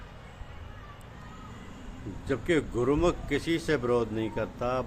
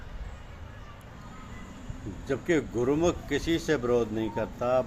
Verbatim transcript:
जबकि गुरुमुख किसी से विरोध नहीं करता,